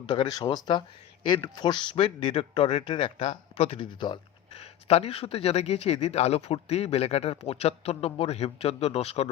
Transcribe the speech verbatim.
তদন্তকারী সংস্থা এনফোর্সমেন্ট ডিরেক্টরেটের একটা প্রতিনিধি দল। স্থানীয় সূত্রে জানা গিয়েছে, এদিন আলো ফুটতেই বেলেঘাটার পঁচাত্তর নম্বর হেমচন্দ্র নস্কর